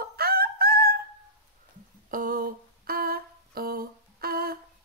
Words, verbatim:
ah, ah. Oh, ah, oh, ah.